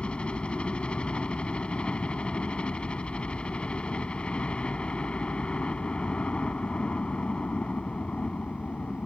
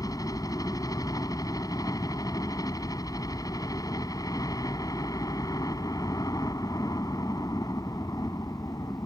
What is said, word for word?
(no speech)